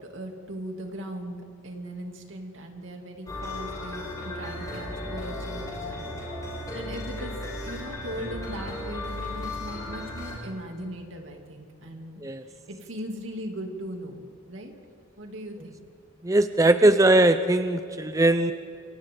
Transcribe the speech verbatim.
uh, to the ground in an instant, and they are very fast. They interact with birds and all that. And if it is, you know, told in that way, then it is more, much more imaginative, I think, and it Yes. feels really good to know, right? What do you think? Yes, that is why I think children